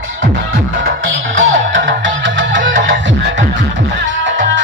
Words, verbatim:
(no speech)